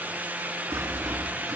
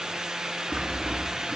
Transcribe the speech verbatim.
(no speech)